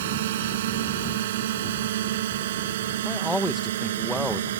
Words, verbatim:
Try always to think well of